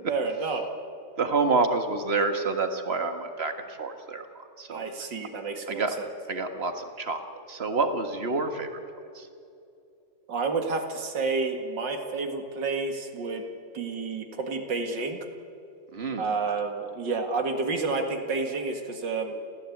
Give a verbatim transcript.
Fair enough. The home office was there, so that's why I went back and forth there a lot. So I see, that makes I got, sense. I got lots of chocolate. So what was your favorite place? I would have to say my favorite place would be probably Beijing. Mm. Um, yeah, I mean, the reason I think Beijing is because um,